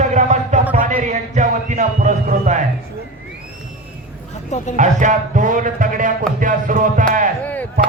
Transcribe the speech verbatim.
ग्रामस्थ पानेर यांच्या वतीनं पुरस्कृत आहे. अशा दोन तगड्या कुस्त्या सुरू होत आहेत.